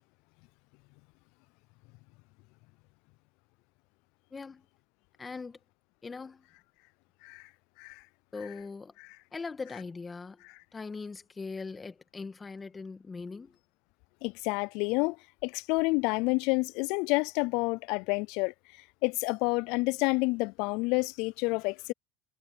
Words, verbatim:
Yeah, and you know, so I love that idea. Tiny in scale, yet infinite in meaning. Exactly. You know, exploring dimensions isn't just about adventure, it's about understanding the boundless nature of existence.